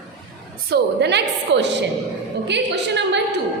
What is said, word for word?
So the next question, okay, question number two.